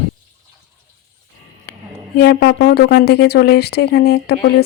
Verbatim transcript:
ইয়ার পাপাও দোকান থেকে চলে এসছে। এখানে একটা পুলিশ